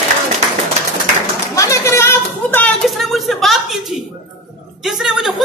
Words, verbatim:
मैंने कहा खुदा है जिसने मुझसे बात की थी, जिसने मुझे